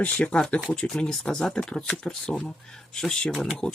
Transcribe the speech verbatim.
Що ще карти хочуть мені сказати про цю персону? Що ще вони хочуть?